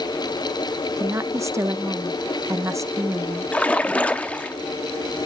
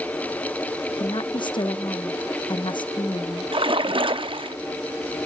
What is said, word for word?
Kena istilahnya, panas dingin.